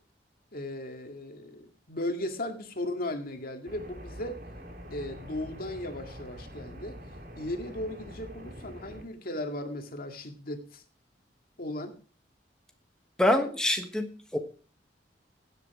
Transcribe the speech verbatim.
e, bölgesel bir sorun haline geldi ve bu bize e, doğudan yavaş yavaş geldi. İleriye doğru gidecek olursan hangi ülkeler var mesela şiddet olan? Ben şiddet